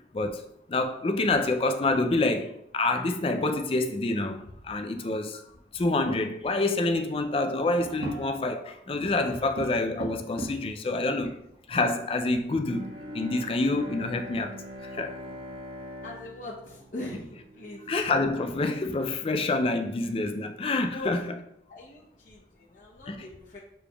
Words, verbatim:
But now looking at your customer, they'll be like, ah, this thing I bought it yesterday now, and it was two hundred. Why are you selling it one thousand? Or why are you selling it one five? Now these are the factors I, I was considering. So I don't know. As as a guru in this, can you you know help me out? As a what? Please. As a prof- professional in business now. No, are you kidding? I'm not a professional.